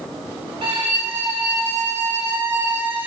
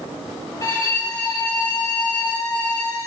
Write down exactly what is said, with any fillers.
(no speech)